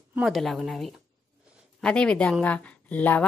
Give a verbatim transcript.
మొదలగునవి. అదేవిధంగా లవ